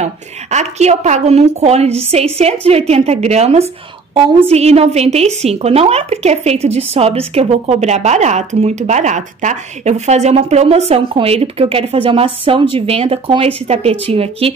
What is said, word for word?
Aqui eu pago num cone de seiscentos e oitenta gramas, onze reais e noventa e cinco centavos. Não é porque é feito de sobras que eu vou cobrar barato, muito barato, tá? Eu vou fazer uma promoção com ele, porque eu quero fazer uma ação de venda com esse tapetinho aqui,